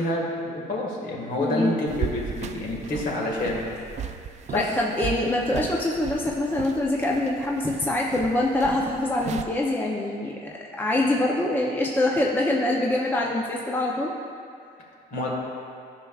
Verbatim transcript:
ها خلاص يعني هو ده اللي انت يعني بتسعى علشانه. طب يعني ما بتبقاش مكسوف من نفسك مثلا وانت بتذاكر قبل الامتحان بست ساعات اللي هو انت لا هتحافظ على الامتياز يعني عادي برضه يعني قشطه داخل داخل بقلب جامد على الامتياز كده على طول؟